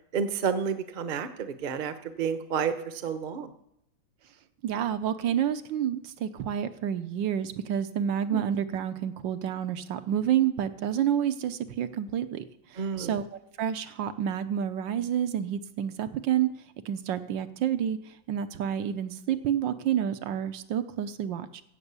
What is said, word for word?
and suddenly become active again after being quiet for so long. Yeah, volcanoes can stay quiet for years because the magma Mm. underground can cool down or stop moving, but doesn't always disappear completely. So, Mm. when fresh, hot magma rises and heats things up again, it can start the activity, and that's why even sleeping volcanoes are still closely watched.